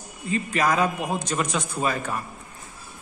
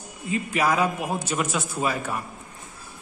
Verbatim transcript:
ही प्यारा, बहुत जबरदस्त हुआ है काम।